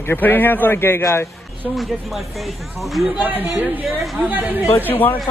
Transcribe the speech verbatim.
You're putting your hands on a gay guy. Someone gets in my face and calls me a fucking bitch. But you want to